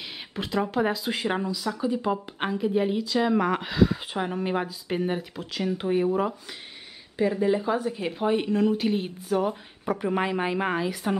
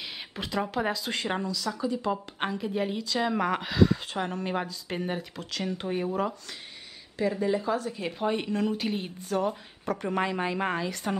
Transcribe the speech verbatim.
Purtroppo adesso usciranno un sacco di pop anche di Alice, ma cioè non mi va di spendere tipo cento euro per delle cose che poi non utilizzo proprio mai mai mai. Stanno